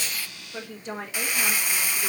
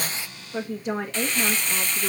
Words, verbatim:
where he died eight months after the